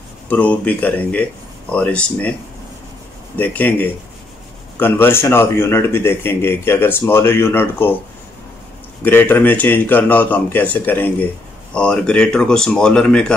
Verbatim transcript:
prove भी करेंगे और इसमें देखेंगे कन्वर्शन ऑफ यूनिट भी देखेंगे कि अगर स्मॉलर यूनिट को ग्रेटर में चेंज करना हो तो हम कैसे करेंगे और ग्रेटर को स्मॉलर में कर